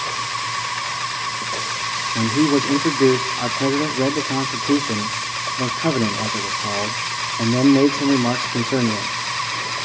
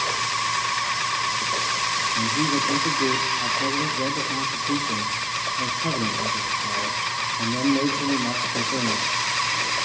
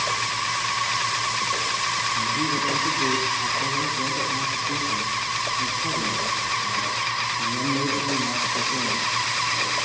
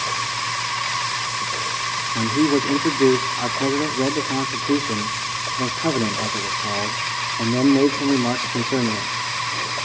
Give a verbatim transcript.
When he was introduced, our president read the Constitution, or Covenant as it was called, and then made some remarks concerning it.